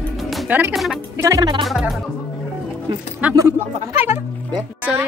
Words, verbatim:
Sorry.